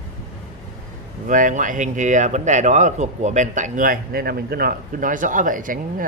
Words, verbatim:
Về ngoại hình thì vấn đề đó là thuộc của bền tại người, nên là mình cứ nói cứ nói rõ vậy, tránh